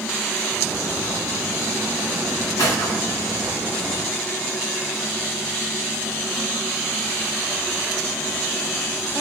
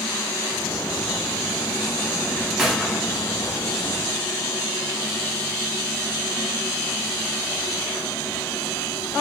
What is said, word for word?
(no speech)